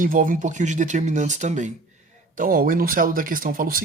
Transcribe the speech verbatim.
envolve um pouquinho de determinantes também. Então, ó, o enunciado da questão fala o seguinte.